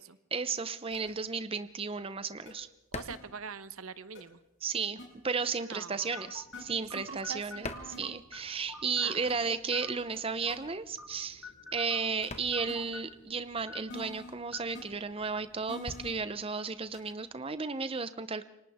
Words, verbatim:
eso? Eso fue en el dos mil veintiuno más o menos. O sea, te pagaron un salario mínimo. Sí, pero sin prestaciones, oh. sin, sin prestaciones, prestaciones, sí. Y era de que lunes a viernes, eh, y el y el man, el dueño, como sabía que yo era nueva y todo, me escribía los sábados y los domingos como, ay, ven y me ayudas con tal